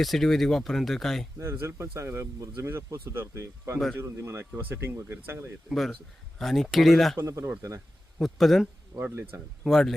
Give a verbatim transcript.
ACD वैदिक वापरल्यानंतर काय रिझल्ट पण चांगला, जमिनीचा पोत सुधारतोय, पाण्याची रुंदी म्हणा किंवा सेटिंग वगैरे चांगलं येते. बरं, आणि किडीला उत्पन्न पण वाढतं ना, उत्पादन वाढले चांगलं वाढले.